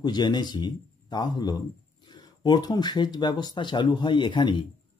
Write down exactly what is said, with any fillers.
জেনেছি তা হলো প্রথম সেচ ব্যবস্থা চালু হয় এখানেই